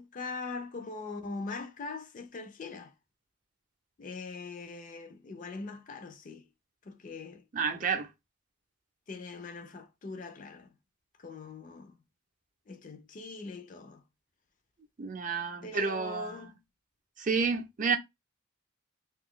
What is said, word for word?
buscar como marcas extranjeras. Eh, igual es más caro, sí, porque Ah, claro. tiene manufactura, claro, como esto en Chile y todo. Ya, pero Pero sí, mira.